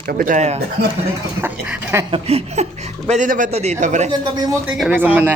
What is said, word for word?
Kapit tayo. Pwede na ba ito dito, pre? Sabi ko muna.